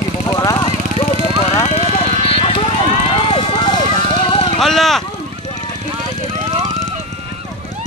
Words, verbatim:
bola, bola. Allah.